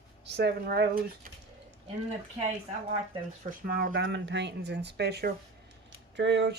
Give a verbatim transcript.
seven rows in the case. I like those for small diamond paintings and special drills.